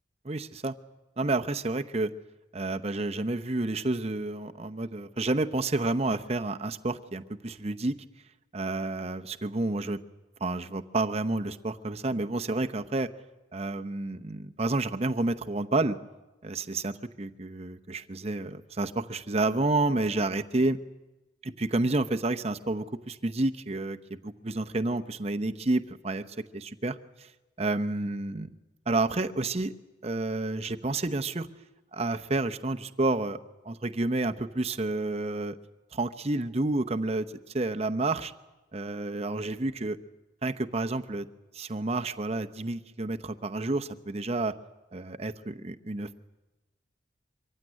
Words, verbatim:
Oui, c'est ça. Non, mais après, c'est vrai que, heu, bah, j'avais jamais vu les choses, heu, en en mode, heu, enfin, jamais pensé vraiment à faire un un sport qui est un peu plus ludique, heu, parce que bon, moi, je enfin, je vois pas vraiment le sport comme ça, mais bon, c'est vrai qu'après, hem, par exemple, j'aimerais bien me remettre au handball, heu, c'est c'est un truc que que que je faisais, heu, c'est un sport que je faisais avant, mais j'ai arrêté et puis, comme dit, en fait, c'est vrai que c'est un sport beaucoup plus ludique, heu, qui est beaucoup plus entraînant. En plus, on a une équipe, enfin, il y a tout ça qui est super. Hem, alors après aussi, heu, j'ai pensé bien sûr à faire justement du sport, heu, entre guillemets «un peu plus, heu, tranquille, doux» comme le tu sais, la marche. Heu, alors j'ai vu que rien que par exemple, si on marche voilà dix mille kilomètres par jour, ça peut déjà, heu, être u une